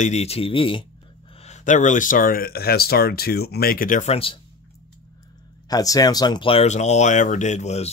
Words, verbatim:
L E D T V, that really started has started to make a difference. Had Samsung players, and all I ever did was